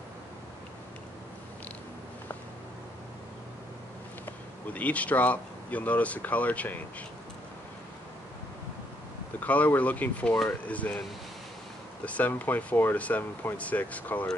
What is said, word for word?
With each drop, you'll notice a color change. The color we're looking for is in the seven point four to seven point six color